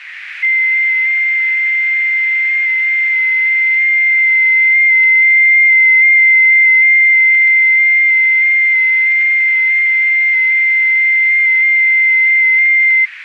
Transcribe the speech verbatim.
(no speech)